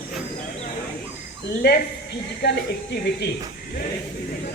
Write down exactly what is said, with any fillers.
less physical activity